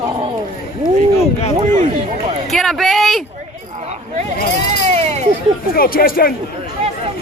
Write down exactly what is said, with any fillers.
Oh. There you go. Got him. Get him, B. Let's go, Tristan.